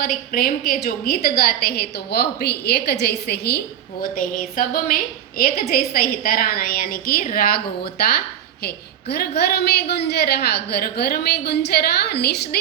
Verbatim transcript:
और एक प्रेम के जो गीत गाते हैं तो वह भी एक जैसे ही होते हैं। सब में एक जैसा ही तराना यानी कि राग होता है। घर घर में गुंज रहा, घर घर में गुंज रहा, निष्दिन